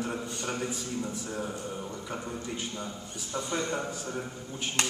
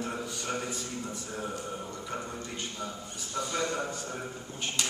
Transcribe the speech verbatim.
Традиційно це легкоатлетична естафета серед учнів.